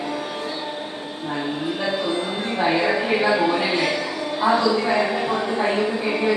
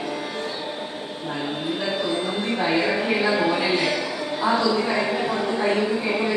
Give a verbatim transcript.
നല്ല തൊന്നി വയറൊക്കെയുള്ള മോനല്ലേ, ആ തൊന്നി വയറിനെ പുറത്ത് കൈയൊക്കെ കയറ്റി